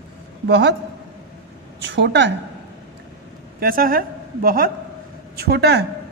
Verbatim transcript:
बहुत छोटा है। कैसा है? बहुत छोटा है।